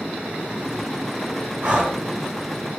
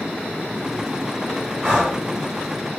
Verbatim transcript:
(no speech)